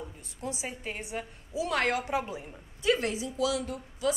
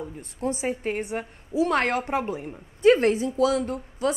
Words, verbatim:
com certeza o maior problema. De vez em quando, você